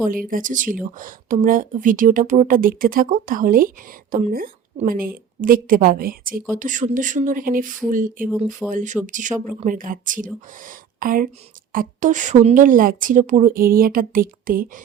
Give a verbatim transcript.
ফলের গাছও ছিল। তোমরা ভিডিওটা পুরোটা দেখতে থাকো, তাহলেই তোমরা মানে দেখতে পাবে যে কত সুন্দর সুন্দর এখানে ফুল এবং ফল, সবজি সব রকমের গাছ ছিল। আর এত সুন্দর লাগছিল পুরো এরিয়াটা দেখতে।